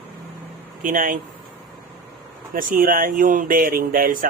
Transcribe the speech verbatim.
kinain, nasira yung bearing dahil sa